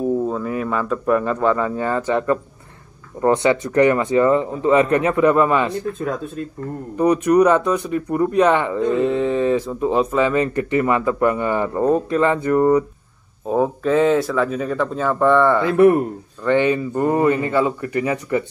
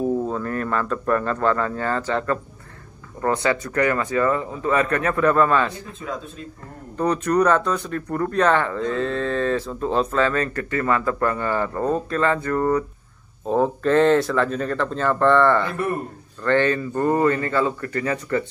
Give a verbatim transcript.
Ini mantep banget warnanya, cakep. Roset juga ya Mas ya. Untuk harganya berapa Mas? Ini tujuh ratus ribu. tujuh ratus ribu rupiah. Wis, untuk hot flaming gede mantep banget. Oke, lanjut. Oke, selanjutnya kita punya apa? Rainbow. Rainbow. Ini kalau gedenya juga